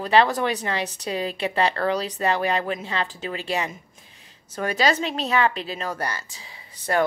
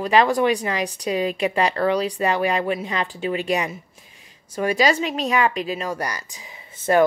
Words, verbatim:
that was always nice to get that early, so that way I wouldn't have to do it again. So it does make me happy to know that. So